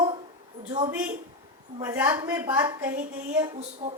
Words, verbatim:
जो भी मजाक में बात कही गई है उसको